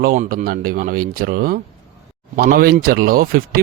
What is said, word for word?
లో ఉంటుందండి మన వెంచరు. మన వెంచర్లో ఫిఫ్టీ